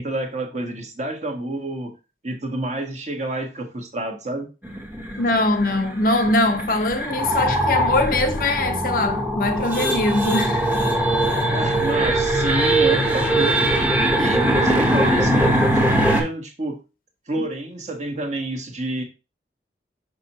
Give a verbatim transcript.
toda aquela coisa de Cidade do Amor e tudo mais, e chega lá e fica frustrado, sabe? Não, não, não, não. Falando nisso, acho que amor mesmo é, sei lá, vai pra Veneza. Não, sim, é. Tipo, Florença tem também isso de